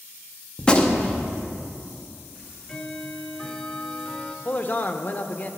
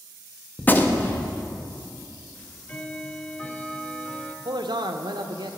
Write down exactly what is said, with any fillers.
Fuller's arm went up again.